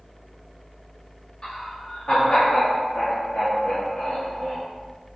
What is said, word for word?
(no speech)